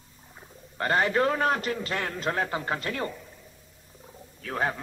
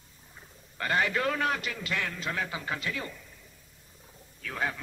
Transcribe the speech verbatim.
But I do not intend to let them continue. You have